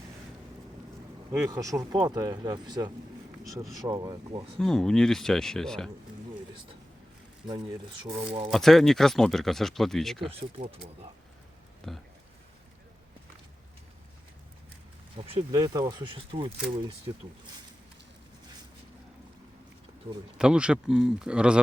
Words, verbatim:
Виха шурпатая, гля, вся шершавая, класс. Ну, не рестящаяся. Да, нерест. На нерест шуровала. А це не красноперка, це ж плотвичка. Это все плотва, да. Да. Вообще для этого существует целый институт, который... Да лучше разобраться.